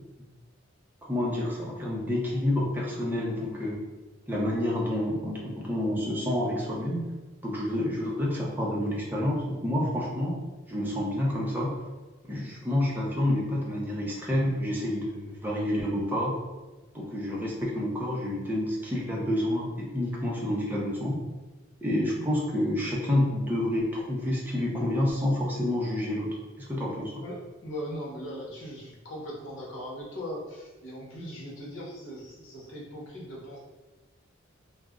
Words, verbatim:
Comment dire ça? En termes d'équilibre personnel, donc heu, la manière dont dont dont on se sent avec soi-même. Donc je voudrais je voudrais te faire part de mon expérience. Donc moi franchement, je me sens bien comme ça. Je mange la viande, mais pas de manière extrême. J'essaye de varier les repas. Donc je respecte mon corps, je lui donne ce qu'il a besoin et uniquement ce dont il a besoin. Et je pense que chacun devrait trouver ce qui lui convient sans forcément juger l'autre. Qu'est-ce que tu en penses, toi? Ouais, ouais, non, mais là, là-dessus, je suis complètement d'accord avec toi. Et en plus, je vais te dire, ce ce- ce serait hypocrite de penser